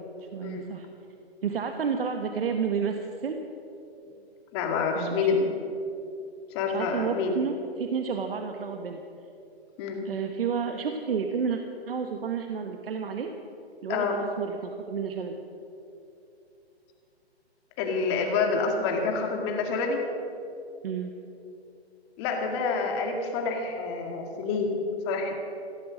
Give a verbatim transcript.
شوية صح. انت عارفة ان طلعت زكريا ابنه بيمثل؟ لا ما اعرفش مين ابنه، مش عارفة هو مين. ابنه في اتنين شبه بعض هتلاقوا بينهم. آه في و... شفتي فيلم الهوى سلطان اللي احنا بنتكلم عليه؟ الولد اه الاسمر اللي كان خاطب منة شلبي. ال- الولد الاسمر اللي كان خاطب منة شلبي، امم لا ده ده قريب صالح آه، سليم صالح